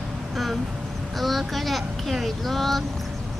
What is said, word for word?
Um, a locker that carried logs.